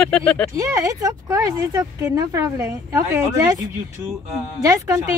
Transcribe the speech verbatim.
Yeah, it's of course, it's okay, no problem. Okay, I just give you two. Uh, just continue.